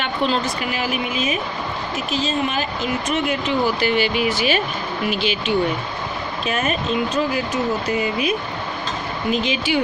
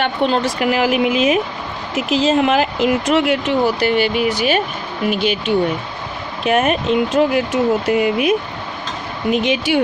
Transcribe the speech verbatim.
आपको नोटिस करने वाली मिली है क्योंकि ये हमारा इंट्रोगेटिव होते हुए भी ये निगेटिव है। क्या है? इंट्रोगेटिव होते हुए भी निगेटिव